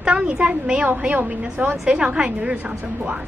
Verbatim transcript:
当你在没有很有名的时候，谁想要看你的日常生活啊？